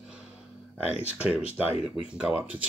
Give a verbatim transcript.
and it's clear as day that we can go up to